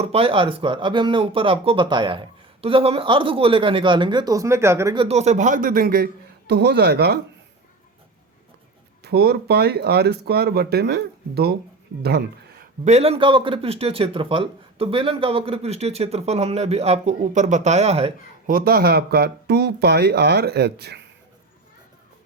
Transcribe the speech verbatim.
Pi are square अभी हमने ऊपर आपको बताया है। तो जब हमें अर्धगोले का निकालेंगे तो उसमें क्या करेंगे, दो से भाग दे देंगे तो हो जाएगा फोर पाई आर स्क्वायर बटे में दो धन बेलन का वक्र पृष्ठीय क्षेत्रफल। तो बेलन का वक्र पृष्ठीय क्षेत्रफल हमने अभी आपको ऊपर बताया है, होता है आपका टू पाई आर एच।